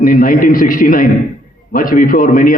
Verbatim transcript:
in nineteen sixty-nine, much before many